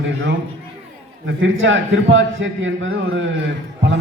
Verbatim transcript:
இந்த திருச்சா திருப்பாச்சேத்தி என்பது ஒரு பழம்